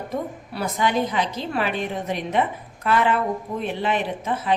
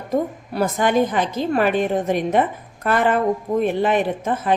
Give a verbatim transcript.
ಮತ್ತು ಮಸಾಲೆ ಹಾಕಿ ಮಾಡಿರೋದ್ರಿಂದ ಖಾರ ಉಪ್ಪು ಎಲ್ಲ ಇರುತ್ತಾ.